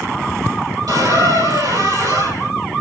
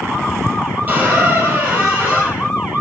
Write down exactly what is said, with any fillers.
(no speech)